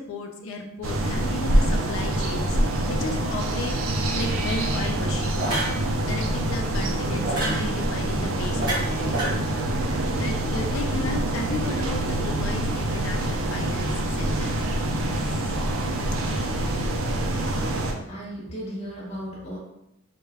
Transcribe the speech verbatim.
ports, airports, and even the supply chains, which is operate like well-oiled machines, connecting the continents and redefining the pace of mobility. And every month, every one of the Dubai's international finance center. I did hear about